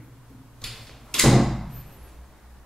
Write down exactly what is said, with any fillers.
(no speech)